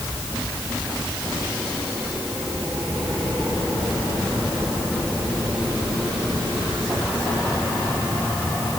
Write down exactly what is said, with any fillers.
(no speech)